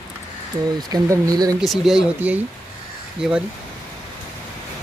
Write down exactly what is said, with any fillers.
तो इसके अंदर नीले रंग की सी डी आई होती है ये ये वाली।